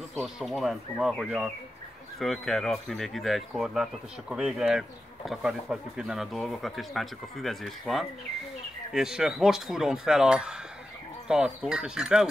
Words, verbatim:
Az utolsó momentum, ahogy a, föl kell rakni még ide egy korlátot, és akkor végre takaríthatjuk innen a dolgokat, és már csak a füvezés van. És most fúrom fel a tartót, és így